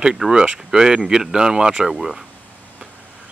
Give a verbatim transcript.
Take the risk. Go ahead and get it done while it's over with.